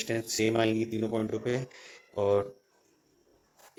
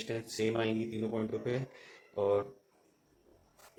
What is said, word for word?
same आएंगी तीनों पॉइंटों पे और